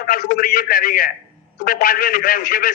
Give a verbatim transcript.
कल सुबह मेरी ये प्लानिंग है, सुबह पाँच बजे निकले, छह बजे